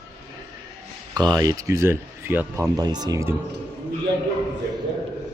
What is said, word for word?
Gayet güzel. Fiyat Panda'yı sevdim.